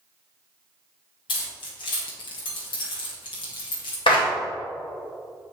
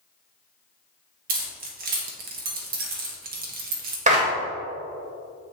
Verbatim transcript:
(no speech)